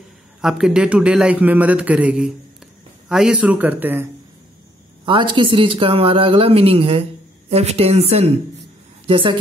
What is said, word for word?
आपके day to day life में मदद करेगी। आइए शुरू करते हैं। आज की सीरीज का हमारा अगला मीनिंग है एब्सटेंशन। जैसा कि